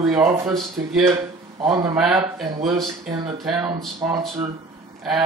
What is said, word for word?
the office to get on the map and list in the town sponsored